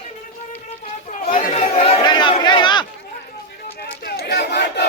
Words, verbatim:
விட மாட்டோம்.